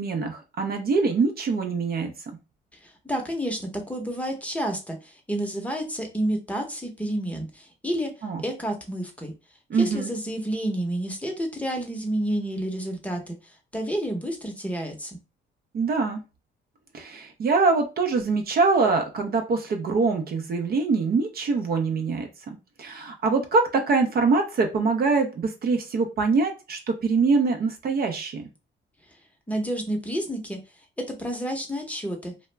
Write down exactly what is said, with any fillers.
переменах, а на деле ничего не меняется. Да, конечно, такое бывает часто и называется имитацией перемен или А, экоотмывкой. Если за мгм. заявлениями не следуют реальные изменения или результаты, доверие быстро теряется. Да. Я вот тоже замечала, когда после громких заявлений ничего не меняется. А вот как такая информация помогает быстрее всего понять, что перемены настоящие? Надежные признаки– это прозрачные отчеты,